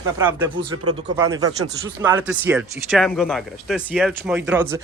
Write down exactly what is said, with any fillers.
naprawdę wóz wyprodukowany w dwa tysiące szóstym, no ale to jest Jelcz i chciałem go nagrać. To jest Jelcz, moi drodzy.